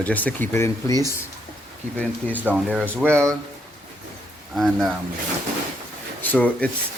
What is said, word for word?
just to keep it in place. Keep it in place down there as well. And um, so it's